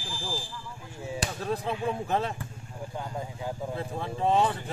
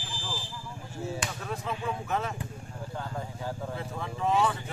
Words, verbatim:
Terus rong puluh munggah lah. Terus ana sing diatur.